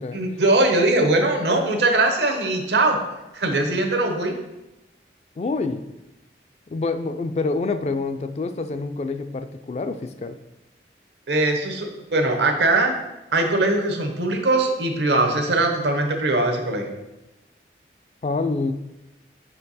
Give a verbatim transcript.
Sí. No, yo dije, bueno, no, muchas gracias y chao. Al día siguiente no fui. Uy, bueno, pero una pregunta, ¿tú estás en un colegio particular o fiscal? Eh, eso es- bueno, acá hay colegios que son públicos y privados. Ese era totalmente privado ese colegio. Al...